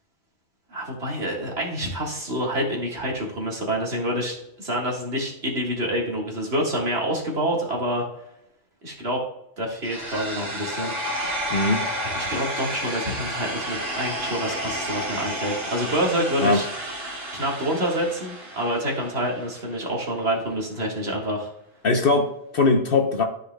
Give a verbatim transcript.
Ah, wobei, äh, eigentlich passt so halb in die Kaiju-Prämisse rein. Deswegen würde ich sagen, dass es nicht individuell genug ist. Es wird zwar mehr ausgebaut, aber ich glaube, da fehlt quasi noch ein bisschen. Mhm. Ich glaube doch schon, dass Attack on Titan ist mit eigentlich schon das Krasseste, was mir einfällt. Also Berserk würde ja. ich knapp drunter setzen, aber Attack on Titan ist, finde ich, auch schon rein von ein bisschen technisch einfach. Ich glaube, von den Top drei